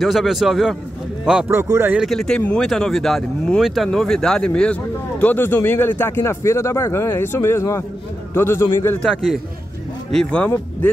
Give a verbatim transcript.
Deus abençoe, viu? Ó, procura ele que ele tem muita novidade, muita novidade mesmo. Todos os domingos ele tá aqui na Feira da Barganha, é isso mesmo, ó. Todos os domingos ele tá aqui. E vamos...